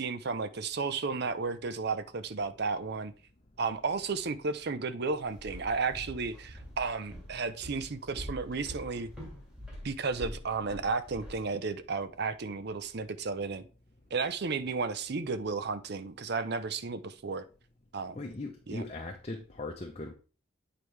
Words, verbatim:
seen from like The Social Network. There's a lot of clips about that one. Um, also some clips from Good Will Hunting. I actually um, had seen some clips from it recently because of um, an acting thing I did, uh, acting little snippets of it, and it actually made me want to see Good Will Hunting because I've never seen it before. Um, Wait, you yeah. you acted parts of Good